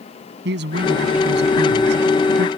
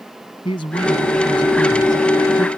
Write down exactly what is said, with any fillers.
He is one of the